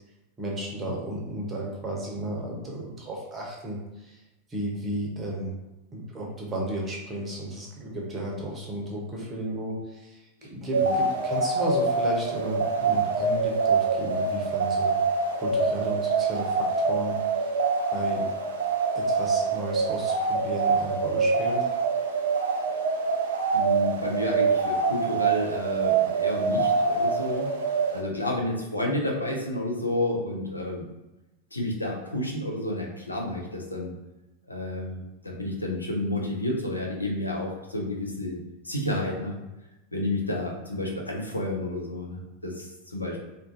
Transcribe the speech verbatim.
Menschen da unten da quasi, ne, d drauf achten, wie wie, ähm ob du wann du jetzt springst und das g gibt dir halt auch so 'n Druckgefühl irgendwo. G gib gib kannst du mal so vielleicht, ähm, 'n Einblick drauf geben, inwiefern so kulturelle und soziale Faktoren bei etwas Neues auszuprobieren eine Rolle spielen? Hm, bei mir eigentlich, äh, kulturell, äh, eher nicht oder so. Also klar, wenn jetzt Freunde dabei sind oder so und, ähm, die mich da pushen oder so, na klar mache ich das dann. Ähm, da bin ich dann schon motiviert so, ja, die geben mir auch so 'ne gewisse Sicherheit, ne, wenn die mich da zum Beispiel anfeuern oder so, ne? Das zum Beispiel.